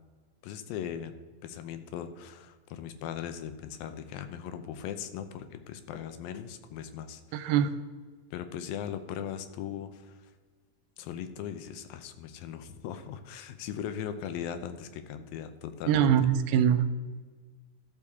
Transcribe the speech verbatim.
pues este pensamiento por mis padres de pensar de que ah, mejor buffets, ¿no? Porque pues pagas menos, comes más. Ujú. Pero pues ya lo pruebas tú solito y dices, ah, su mecha no. Sí prefiero calidad antes que cantidad, No, totalmente. es que no.